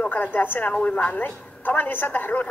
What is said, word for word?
kala daadsan aan u imaanay toban iyo saddex ruux